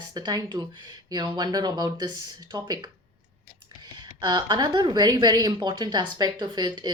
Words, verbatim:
the time to, you know, wonder about this topic. Uh, another very, very important aspect of it is